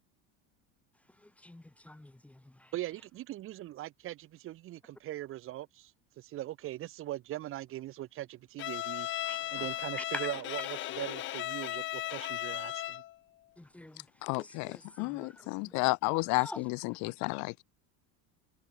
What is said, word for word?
Well, yeah, you can you can use them like ChatGPT, or you can compare your results to see like, okay, this is what Gemini gave me, this is what ChatGPT gave me, and then kind of figure out what works better for you, what what questions you're asking. Okay. All right. Sounds good. I, I was asking just in case I like